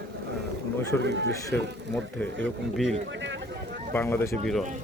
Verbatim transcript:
নৈসর্গিক দৃশ্যের মধ্যে এরকম বিল বাংলাদেশে বিরল।